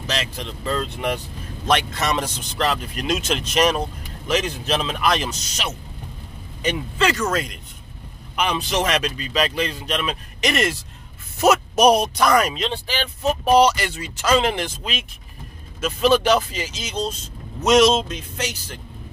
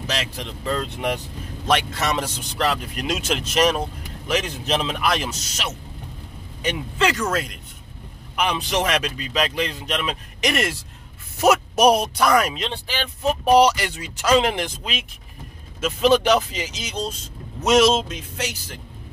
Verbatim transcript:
back to the Bird's Nest. Like, comment, and subscribe if you're new to the channel. Ladies and gentlemen, I am so invigorated. I'm so happy to be back, ladies and gentlemen. It is football time. You understand? Football is returning this week. The Philadelphia Eagles will be facing